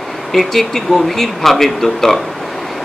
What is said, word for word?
এটি একটি গভীর ভাবের দ্যোতক।